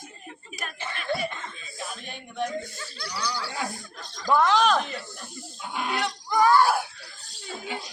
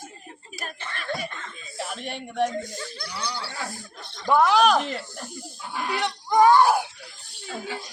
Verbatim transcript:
Ba! Hindi na ba?